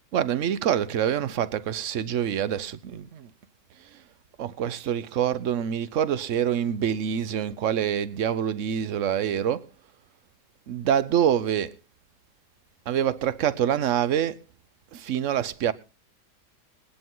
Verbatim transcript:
Guarda, mi ricordo che l'avevano fatta questa seggiovia, adesso ho questo ricordo, non mi ricordo se ero in Belize o in quale diavolo di isola ero, da dove aveva attraccato la nave fino alla spiaggia.